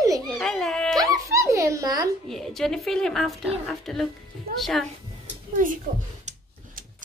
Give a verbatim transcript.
feel him? Hello. Can I feel him, Mum? Yeah. Do you want to feel him after? Yeah. After, look. Mom. Show. Where's he got?